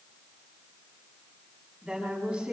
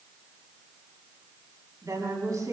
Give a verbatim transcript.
Then I will say